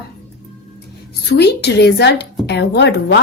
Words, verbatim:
Sweet result award.